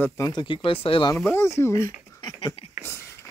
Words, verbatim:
Tanto aqui que vai sair lá no Brasil, hein?